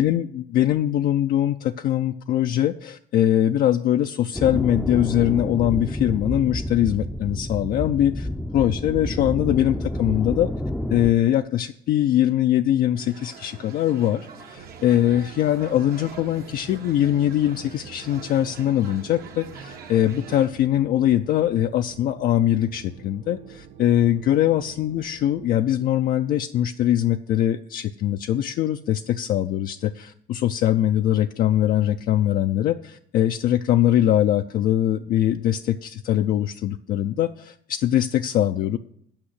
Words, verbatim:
Benim benim bulunduğum takım, proje, eee, biraz böyle sosyal medya üzerine olan bir firmanın müşteri hizmetlerini sağlayan bir proje ve şu anda da benim takımımda da, eee, yaklaşık bir yirmi yedi yirmi sekiz kişi kadar var. Eee, yani alınacak olan kişi bu yirmi yedi yirmi sekiz kişinin içerisinden alınacak ve, eee, bu terfinin olayı da, eee, aslında amirlik şeklinde. Eee, görev aslında şu, ya, biz normalde, işte, müşteri hizmetleri şeklinde çalışıyoruz, destek sağlıyoruz. İşte, bu sosyal medyada reklam veren, reklam verenlere, eee, işte, reklamlarıyla alakalı bir destek talebi oluşturduklarında, işte, destek sağlıyoruz.